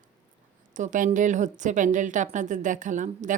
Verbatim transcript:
তো প্যান্ডেল হচ্ছে, প্যান্ডেলটা আপনাদের দেখালাম।